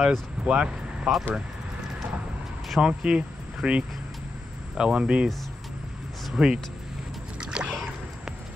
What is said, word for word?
Black popper. Chunky Creek L M Bs. Sweet.